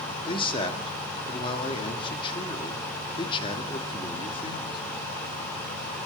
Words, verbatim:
They sat, and while I answered cheerily, they chatted of familiar things.